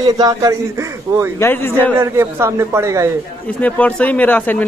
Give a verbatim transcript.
ये जाकर वो गाइस इसने के सामने पड़ेगा, ये इसने परसों ही मेरा असाइनमेंट